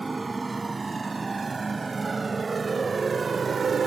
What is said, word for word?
(no speech)